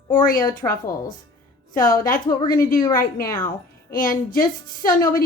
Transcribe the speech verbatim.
Oreo truffles. So that's what we're going to do right now. And just so nobody